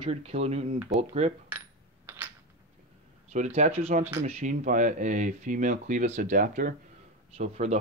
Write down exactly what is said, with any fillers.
one hundred kilonewton bolt grip. So it attaches onto the machine via a female clevis adapter. So for the